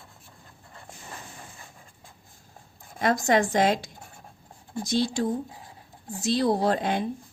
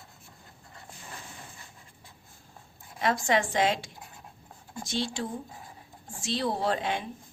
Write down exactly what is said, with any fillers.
F says that G two Z over N